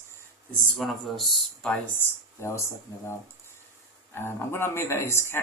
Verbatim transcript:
This is one of those bites that I was talking about. Um, I'm gonna admit that his